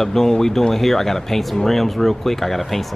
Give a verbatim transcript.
I'm doing what we doing here. I gotta paint some rims real quick. I gotta paint some